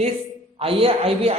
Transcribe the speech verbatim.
please आइए आई B